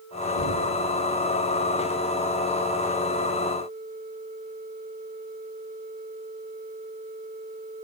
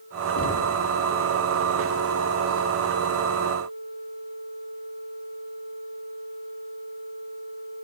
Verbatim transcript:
(no speech)